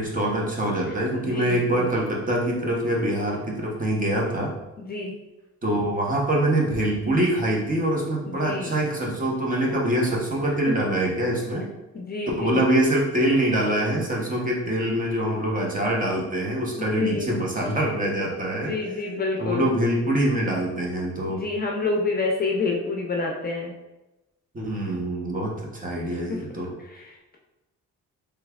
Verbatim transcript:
Stock अच्छा हो जाता है, क्योंकि मैं एक बार कलकत्ता की तरफ या बिहार की तरफ कहीं गया था। जी। तो वहां पर मैंने भेलपुड़ी खाई थी, और उसमें बड़ा जी। अच्छा एक सरसों, तो मैंने कहा भैया सरसों का तेल डाला है क्या इसमें? जी। तो जी। बोला भैया सिर्फ तेल नहीं डाला है, सरसों के तेल में जो हम लोग अचार डालते हैं उसका जो जी। नीचे मसाला रह जाता है, जी। जी तो वो बिल्कुल। लोग भेलपुड़ी में डालते हैं। तो जी, हम लोग भी वैसे ही भेलपूरी बनाते हैं। हम्म बहुत अच्छा आइडिया है ये तो।